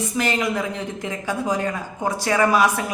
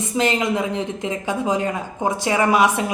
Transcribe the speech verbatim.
വിസ്മയങ്ങൾ നിറഞ്ഞ ഒരു തിരക്കഥ പോലെയാണ്. കുറച്ചേറെ മാസങ്ങൾ